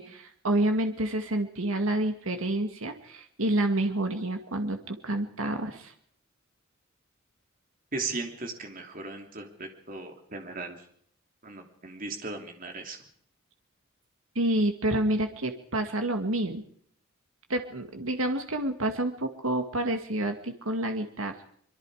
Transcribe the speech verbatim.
obviamente se sentía la diferencia y la mejoría cuando tú cantabas. ¿Qué sientes que mejoró en tu aspecto general cuando aprendiste a dominar eso? Sí, pero mira que pasa lo mismo. Te- digamos que me pasa un poco parecido a ti con la guitarra.